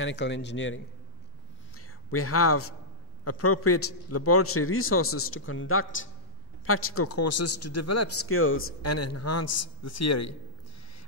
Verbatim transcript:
mechanical engineering. We have appropriate laboratory resources to conduct practical courses to develop skills and enhance the theory.